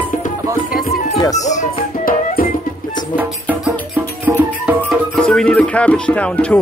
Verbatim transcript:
About casting? Yes. It's a movie. So we need a Cabbage Town tune.